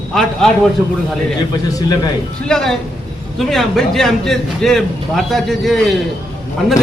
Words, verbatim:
आठ आठ वर्ष पूर्ण झालेले आहे. पैसे शिल्लक आहे शिल्लक आहे तुम्ही जे आमचे जे भारताचे जे अन्न